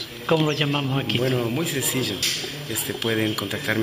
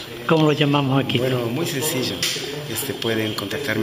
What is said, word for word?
¿Cómo lo llamamos aquí? Bueno, muy sencillo. Este, pueden contactarme